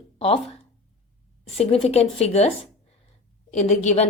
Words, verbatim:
of significant figures in the given